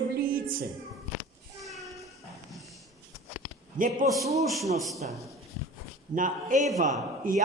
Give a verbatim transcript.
lice. Neposlušnost na Eva i